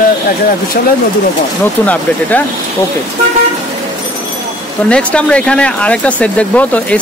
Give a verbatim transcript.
একুশ সালে নতুন নতুন আপডেট এটা। ওকে, তো নেক্সট আমরা এখানে আরেকটা সেট দেখবো। তো